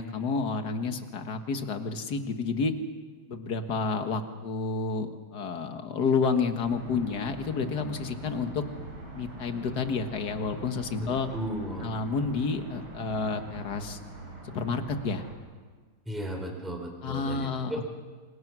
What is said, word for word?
kamu orangnya suka rapi, suka bersih gitu. Jadi beberapa waktu, eee, luang yang kamu punya itu berarti kamu sisihkan untuk me time itu tadi ya, Kak, ya, walaupun sesimpel Betul. ngelamun di, e eee, teras supermarket ya? Iya, betul betul, dan itu tuh Ah.